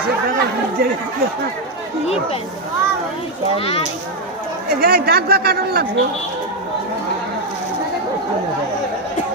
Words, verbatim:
ডাক কাটন লাগবো।